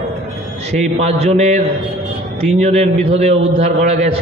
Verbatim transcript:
সেই পাঁচজনের তিনজনের মৃতদেহ উদ্ধার করা গেছে।